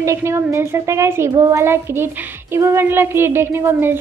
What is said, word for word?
देखने को मिल सकता है गाइस। ईवो वाला क्रीड ईवो वाला क्रीड देखने को मिल